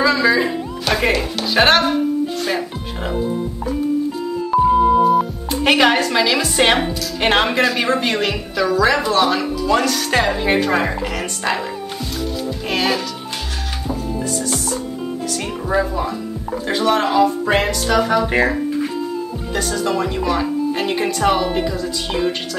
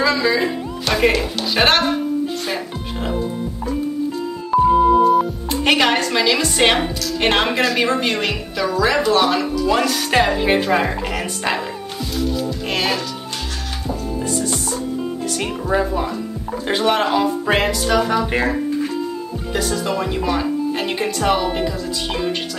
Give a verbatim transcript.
Remember. Okay, shut up. Sam, shut up. Hey guys, my name is Sam, and I'm gonna be reviewing the Revlon One Step Hair Dryer and Styler. And this is, you see, Revlon. There's a lot of off-brand stuff out there. This is the one you want, and you can tell because it's huge. It's like